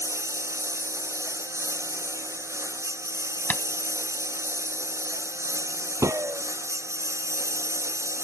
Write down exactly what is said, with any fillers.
(no speech)